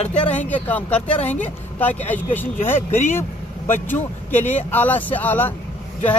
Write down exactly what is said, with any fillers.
करते रहेंगे, काम करते रहेंगे ताकि एजुकेशन जो है गरीब बच्चों के लिए आला से आला